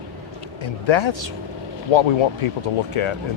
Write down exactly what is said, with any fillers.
And that's what we want people to look at. And